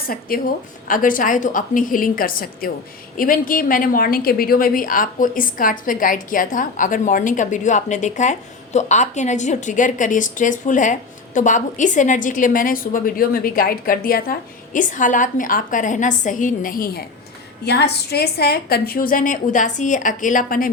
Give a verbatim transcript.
सकते हो, अगर चाहे तो अपनी हीलिंग कर सकते हो। इवन कि मैंने मॉर्निंग के वीडियो में भी आपको इस कार्ड्स पे गाइड किया था। अगर मॉर्निंग का वीडियो आपने देखा है तो आपकी एनर्जी जो ट्रिगर करी स्ट्रेसफुल है, तो बाबू इस एनर्जी के लिए मैंने सुबह वीडियो में भी गाइड कर दिया था। इस हालात में आपका रहना सही नहीं है। यहाँ स्ट्रेस है, कन्फ्यूज़न है, उदासी है, अकेलापन है,